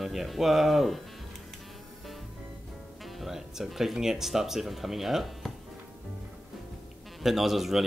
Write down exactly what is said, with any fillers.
Here. Whoa! Alright, so clicking it stops it from coming out. That nozzle is really